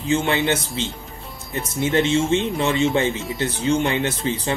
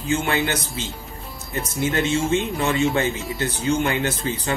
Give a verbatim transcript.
u minus v. It's neither uv nor u by v. It is u minus v. So